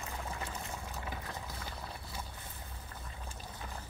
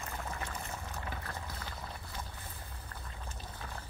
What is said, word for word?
(no speech)